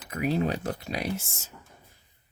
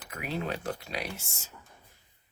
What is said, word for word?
green would look nice.